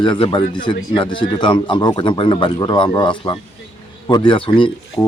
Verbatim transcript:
যে বাড়ি দিছে না দিছে তো আমরাও করতে পারি না, বাড়ি ঘরেও আমরাও আসলাম পর দিয়া শুনি